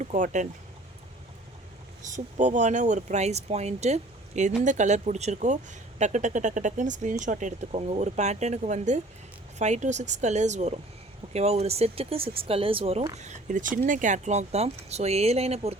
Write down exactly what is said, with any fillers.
Cotton சூப்பர்வான ஒரு price point. எந்த colour பிடிச்சிருக்கோ டக்கு டக்கு டக்கு டக்குன்னு ஸ்க்ரீன்ஷாட் எடுத்துக்கோங்க. ஒரு பேட்டர்னுக்கு வந்து ஃபைவ் டு சிக்ஸ் கலர்ஸ் வரும். ஓகேவா, ஒரு செட்டுக்கு சிக்ஸ் கலர்ஸ் வரும். இது சின்ன கேட்லாக் தான். ஸோ ஏ லைனை பொறுத்த